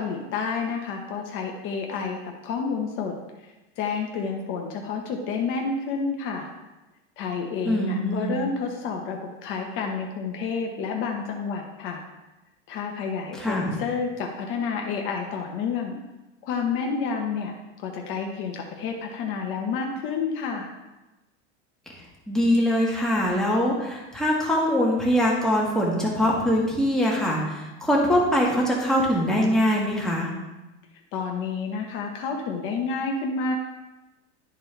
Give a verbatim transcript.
เกาหลีใต้นะคะก็ใช้ เอ ไอ กับข้อมูลสดแจ้งเตือนฝนเฉพาะจุดได้แม่นขึ้นค่ะไทยเออืงอ่ะก็เริ่มทมดสอบระบบคล้ายกันในกรุงเทพและบางจังหวัดค่ะถ้าขยายเซ็ค่ะนเซอร์กับพัฒนา เอ ไอ ต่อเนื่องความแม่นยำเนี่ยก็จะใกล้เคียงกับประเทศพัฒนาแล้วมากขึ้นค่ะ ดีเลยค่ะแล้วถ้าข้อมูลพยากรณ์ฝนเฉพาะพื้นที่อะค่ะคนทั่วไปเขาจะเข้าถึงได้ง่ายไหมคะตอนนี้นะคะเข้าถึงได้ง่ายขึ้นมาก